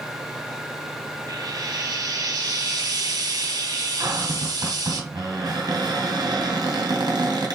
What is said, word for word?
(no speech)